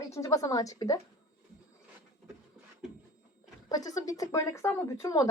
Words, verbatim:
İkinci basamağı çık bir de. Paçası bir tık böyle kısa ama bütün model